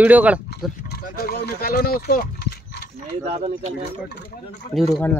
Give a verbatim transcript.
Video कर संतोष भाऊ निकालो ना उसको। नहीं दादा निकल रहा है वीडियो करना।